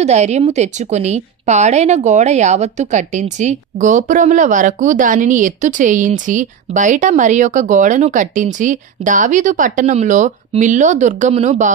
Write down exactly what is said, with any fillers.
ధైర్యము తెచ్చుకుని పాడైన గోడ యావత్తు కట్టించి గోపురముల వరకు దానిని ఎత్తు చేయించి బయట మరి ఒక గోడను కట్టించి దావీదు పట్టణంలో మిల్లో దుర్గమును